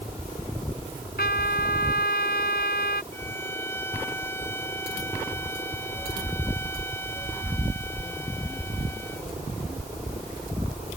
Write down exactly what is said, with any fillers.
(no speech)